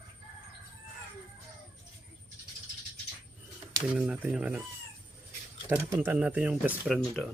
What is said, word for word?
Tingnan natin yung ano. Tara, puntaan natin yung best friend mo doon.